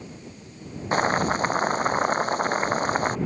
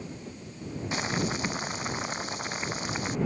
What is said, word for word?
(no speech)